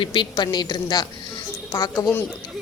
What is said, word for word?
Repeat பண்ணிகிட்டு இருந்தா. பார்க்கவும்